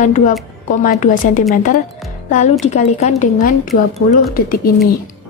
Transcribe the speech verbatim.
dua koma dua sentimeter lalu dikalikan dengan dua puluh detik ini.